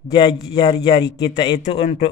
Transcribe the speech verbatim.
jari-jari kita itu untuk